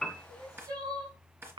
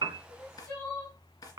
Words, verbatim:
(no speech)